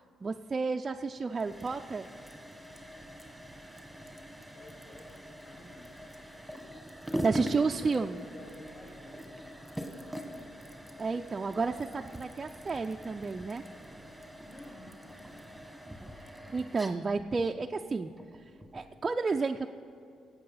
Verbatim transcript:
Você já assistiu Harry Potter? Você assistiu os filmes? É, então, agora você sabe que vai ter a série também, né? Então, vai ter... É que assim, é, quando eles veem que eu